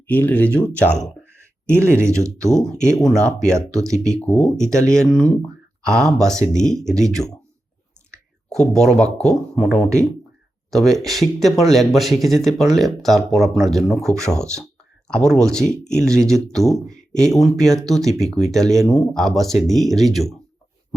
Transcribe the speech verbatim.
il reju chal. Il rijutto è un piatto tipico italiano a base di riso. খুব বড় বাক্য মোটামুটি, তবে শিখতে পারলে, একবার শিখে যেতে পারলে তারপর আপনার জন্য খুব সহজ। আবার বলছি, il risotto è un piatto tipico italiano a base di riso,